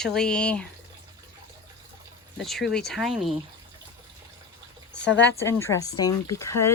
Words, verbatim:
Actually, the Truly Tiny. So that's interesting because